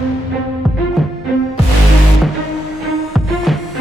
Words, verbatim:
(no speech)